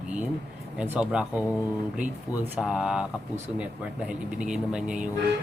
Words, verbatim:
And sobra akong grateful sa Kapuso Network dahil ibinigay naman niya yung